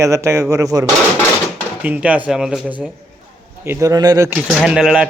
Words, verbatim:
হাজার টাকা করে পড়বে। তিনটা আছে আমাদের কাছে। এই ধরনের কিছু হ্যান্ডেল